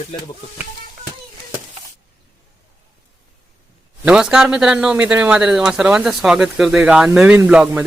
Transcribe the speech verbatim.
बघतो. नमस्कार मित्रांनो, मी तुम्ही मात्र तुम्हाला सर्वांचं स्वागत करतोय का नवीन ब्लॉग मध्ये.